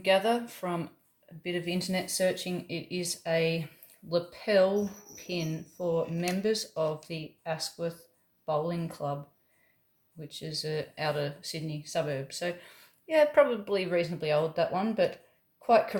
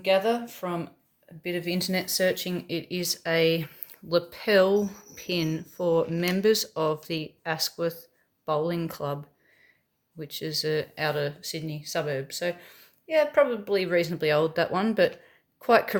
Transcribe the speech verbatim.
gather from a bit of internet searching, it is a lapel pin for members of the Asquith Bowling Club, which is a outer Sydney suburb. So yeah, probably reasonably old, that one, but quite